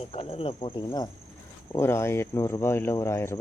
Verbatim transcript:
கலரில் போட்டிங்கன்னா ஒரு ஆயிர எட்நூறுரூபா இல்லை ஒரு ஆயிரரூபா